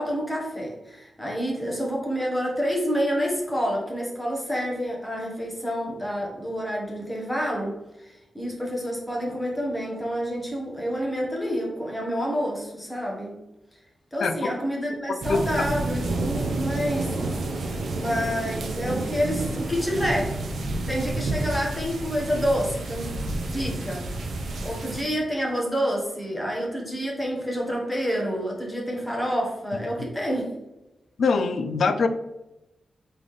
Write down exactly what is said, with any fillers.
tomo café. Aí eu só vou comer agora três e meia na escola, porque na escola serve a refeição da, do horário do intervalo e os professores podem comer também. Então a gente, eu, eu alimento ali, eu, é o meu almoço, sabe? Então assim, a comida é saudável, mas, mas é o que, eles, o que tiver. Tem dia que chega lá, tem coisa doce, então dica. Outro dia tem arroz doce, aí outro dia tem feijão tropeiro, outro dia tem farofa, é o que tem. Não, dá pra